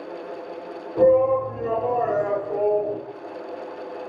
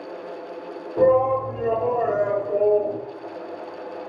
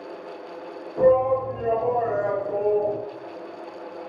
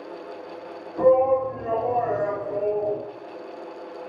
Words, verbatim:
From your heart, asshole.